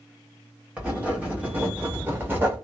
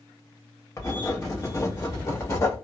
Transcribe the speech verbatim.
(no speech)